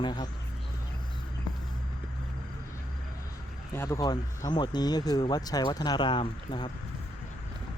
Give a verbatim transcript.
นะครับนี่ครับทุกคนทั้งหมดนี้ก็คือวัดชัยวัฒนารามนะครับ